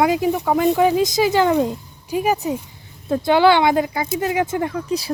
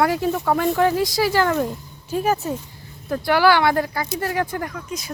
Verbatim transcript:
আমাকে কিন্তু কমেন্ট করে নিশ্চয়ই জানাবে, ঠিক আছে? তো চলো আমাদের কাকিদের কাছে দেখো কি